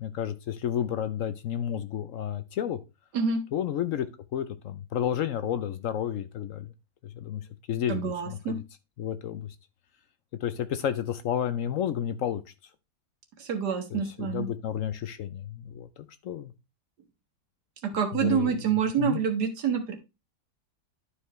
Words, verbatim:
Мне кажется, если выбор отдать не мозгу, а телу, Мгм. то он выберет какое-то там продолжение рода, здоровье и так далее. То есть я думаю, всё-таки здесь будет всё Согласна. находиться, в этой области. И то есть описать это словами и мозгом не получится. То Согласна есть с всегда вами. будет на уровне ощущения. Вот, так что А как вы думаете, здоровье. можно Мгм. влюбиться, напри